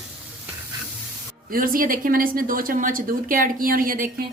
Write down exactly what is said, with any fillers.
viewers ये देखें मैंने इसमें दो चम्मच दूध के ऐड किए और ये देखें